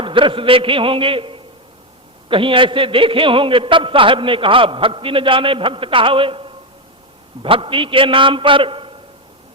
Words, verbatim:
दृश्य देखे होंगे, कहीं ऐसे देखे होंगे, तब साहब ने कहा भक्ति न जाने भक्त कहावे। भक्ति के नाम पर